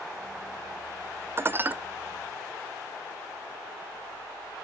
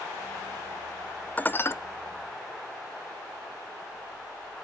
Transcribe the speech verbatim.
(no speech)